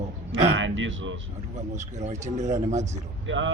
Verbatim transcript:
Nah, ndizo. Atuka mosquera wachembera nemadziro.